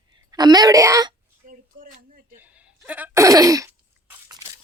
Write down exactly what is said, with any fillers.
അമ്മ എവിടെയാ?